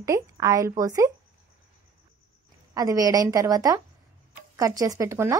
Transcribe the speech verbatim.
oil పోసి అది వేడైన తర్వాత కట్ చేసి పెట్టుకున్న